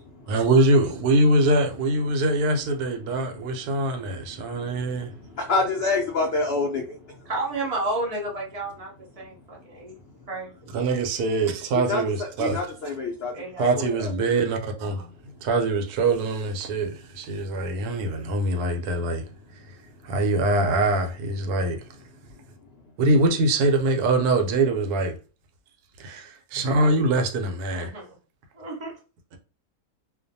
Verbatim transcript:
Man, where's you? Where you was at? Where you was at yesterday, Doc? Where's Sean at? Sean ain't here. I just asked about that old nigga. Call him an old nigga like y'all not the same fucking age. Crazy. That nigga said Tati was not the same age. Tati, Tati was bad on him. Tati was trolling him and shit. She was like, you don't even know me like that. Like, how you ah ah? He's like, what do you, what you say to make? Oh no, Jada was like, Sean, you less than a man.